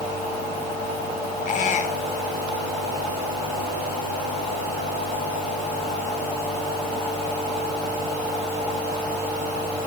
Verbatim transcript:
(no speech)